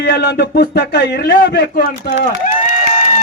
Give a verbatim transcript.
ಒಂದು ಪುಸ್ತಕ ಇರಲೇಬೇಕು ಅಂತ